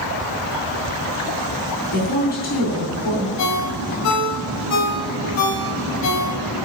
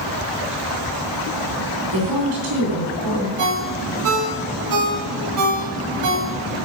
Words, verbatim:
Default two.